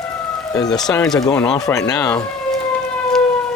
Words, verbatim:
As the sirens are going off right now.